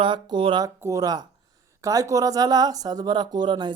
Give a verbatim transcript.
कोरा कोरा. काय कोरा झाला? सातबारा कोरा नाही